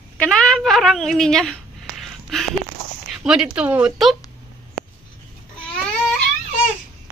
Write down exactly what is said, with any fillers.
Kenapa orang ininya mau ditutup?